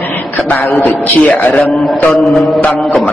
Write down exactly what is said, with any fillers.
đau từ chia răng tôn tăng của